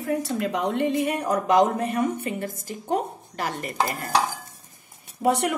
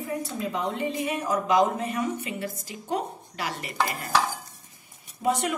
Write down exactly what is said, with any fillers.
Friends हमने bowl ले ली है और बाउल में हम फिंगर स्टिक को डाल लेते हैं। बहुत से